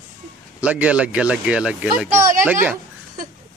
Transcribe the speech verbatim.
लग गया लग गया लग गया लग गया लग गया लग गया